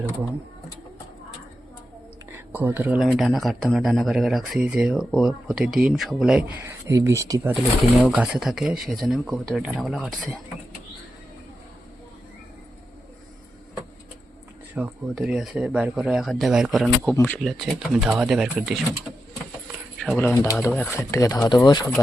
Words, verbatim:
এরকম কবুতরগুলো আমি ডানা কাটতাম না, ডানা কাটে রাখছি যে ও প্রতিদিন সবগুলাই এই বৃষ্টি বাদলের দিনেও গাছে থাকে, সেই জন্য আমি কবুতরের ডানাগুলো কাটছি। সব কবুতরই আছে, বাইর করা এক হাত দিয়ে বাইর করানো খুব মুশকিল হচ্ছে, তো আমি ধাওয়া দিয়ে বাইর করে দিই সব, সবগুলো এখন ধাওয়া দেবো, এক সাইড থেকে ধাওয়া দেবো সব।